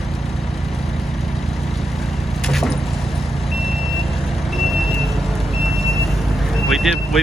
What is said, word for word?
We did. We